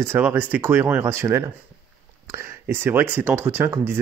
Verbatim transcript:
c'est de savoir rester cohérent et rationnel. Et c'est vrai que cet entretien, comme disait